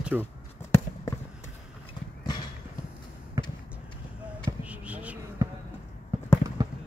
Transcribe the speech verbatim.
Тю.